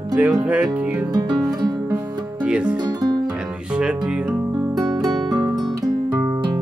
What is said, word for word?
they'll hurt you. Yes, and we hurt you.